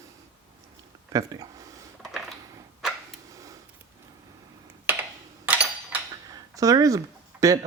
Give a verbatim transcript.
fifty. So there is a bit